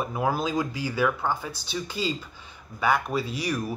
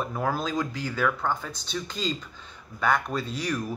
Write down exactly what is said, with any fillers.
what normally would be their profits to keep back with you